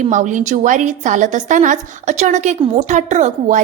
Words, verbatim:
माऊलींची वारी चालत असतानाच अचानक एक मोठा ट्रक वारी